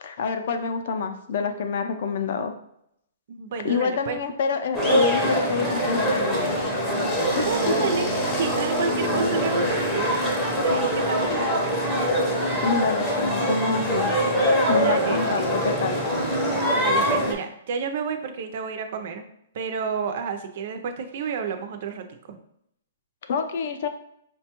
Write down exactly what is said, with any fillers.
A ver cuál me gusta más de las que me has recomendado. Bueno, Igual dale, también pues. espero, eh, estoy esperando el capítulo nuevo. Sí, dale. Si igual cualquier cosa me comentas y ahí quedamos hablando. Dale, estamos así. Me Dale. cuentas después qué tal. Dale, pues mira, ya yo me voy porque ahorita voy a ir a comer. Pero, ajá, si quieres después te escribo y hablamos otro ratico. Ok, está